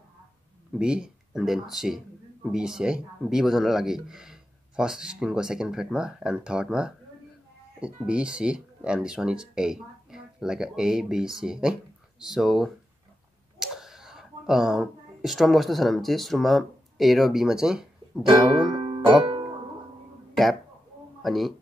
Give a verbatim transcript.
B and then C. B C है B बजाउन लागि first string को second fret मा and third मा B C and this one is A, like a A B C है. So uh, strum कस्तो छ भने चाहिँ सुरुमा A र B मा चाहिँ down up tap अनि